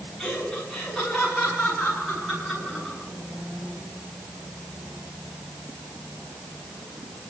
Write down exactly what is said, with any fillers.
(no speech)